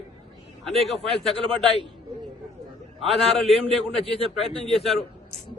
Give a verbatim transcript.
అనేక ఫైల్స్ తగలబడ్డాయి. ఆధారాలు ఏం లేకుండా చేసే ప్రయత్నం చేశారు.